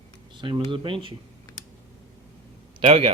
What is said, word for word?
Same as the Banshee. There we go.